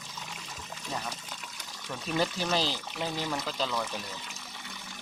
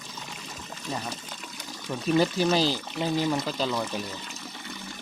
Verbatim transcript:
นะครับส่วนที่เม็ดที่ไม่ไม่นี้มันก็จะลอยไปเลย